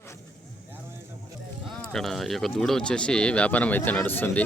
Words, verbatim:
ఇక్కడ ఈ యొక్క దూడ వచ్చేసి వ్యాపారం అయితే నడుస్తుంది.